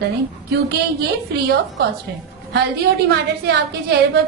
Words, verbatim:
करें क्योंकि ये फ्री ऑफ कॉस्ट है। हल्दी और टमाटर से आपके चेहरे पर